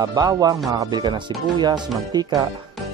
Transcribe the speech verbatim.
bawang, makakabili ka ng sibuyas, mantika.